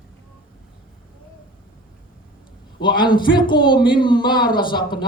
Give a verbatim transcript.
Wa anfiqu mimma razaqna